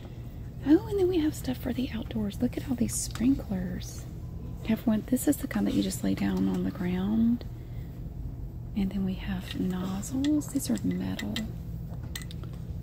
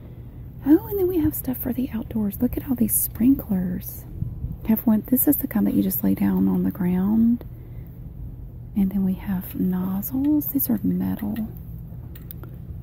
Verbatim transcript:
Oh, and then we have stuff for the outdoors. Look at all these sprinklers. Have one. This is the kind that you just lay down on the ground. And then we have nozzles. These are metal.